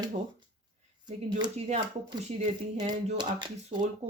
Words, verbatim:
हो, लेकिन जो चीज़ें आपको खुशी देती हैं, जो आपकी सोल को